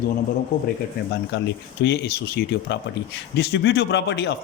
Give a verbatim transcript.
दो नंबरों को ब्रैकेट में बंद कर ली। तो ये associative property. Distributive property of